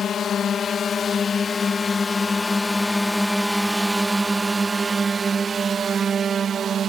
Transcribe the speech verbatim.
(no speech)